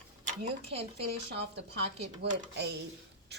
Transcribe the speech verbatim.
You can finish off the pocket with a